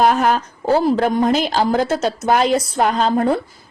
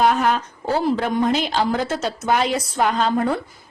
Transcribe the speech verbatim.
स्वाहा, ओम ब्रह्मणे अमृत तत्वाय स्वाहा म्हणून